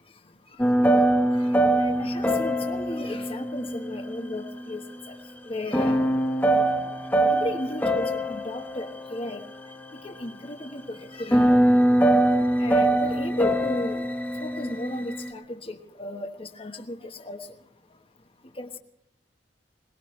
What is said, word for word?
I have seen so many examples in my own workplace itself where uh, every individual who adopt A I became incredibly productive and were able to focus more on its strategic uh, responsibilities also. We can